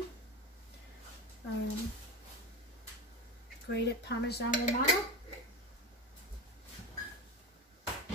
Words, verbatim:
um, grated Parmesan Romano.